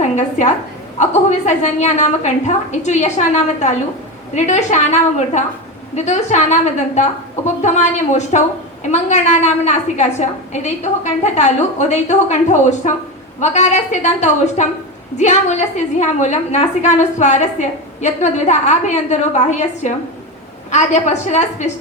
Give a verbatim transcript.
संगस्यात् अकोह विसर्जन्या नाम कंठ इचु यशा नाम तालु ऋडु शा नाम मूर्धा ऋतु शा नाम दंता उपब्धमान्य मोष्ठौ इमंगणा नाम नासिका च इदैतोः कंठ तालु उदैतोः कंठ ओष्ठं वकारस्य दंत ओष्ठं जिहामूलस्य जिहामूलं नासिकानुस्वारस्य यत्मद्विधा आभ्यन्तरो बाह्यस्य आद्य पश्चात्